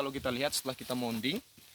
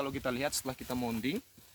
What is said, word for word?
Kalau kita lihat setelah kita mounting,